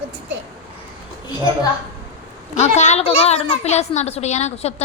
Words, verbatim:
కాలుకు నొప్పి లేస్తుందంట చూడు, నాకు చెప్తా.